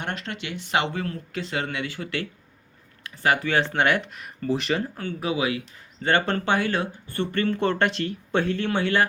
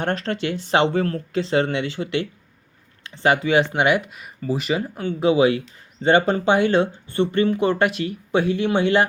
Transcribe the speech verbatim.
महाराष्ट्राचे सहावे मुख्य सरन्यायाधीश होते, सातवे असणार आहेत भूषण गवई. जर आपण पाहिलं सुप्रीम कोर्टाची पहिली महिला